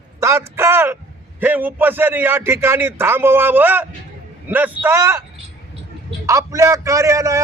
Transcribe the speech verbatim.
तात्काळ हे उपोषण या ठिकाणी थांबवावं, नसता आपल्या कार्यालयात